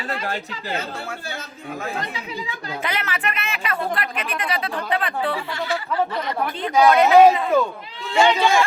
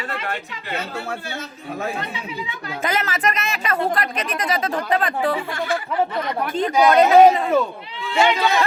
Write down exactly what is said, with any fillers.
তাহলে মাছের গায়ে একটা হুক আটকে দিতে যাতে ধরতে পারতো। কি করে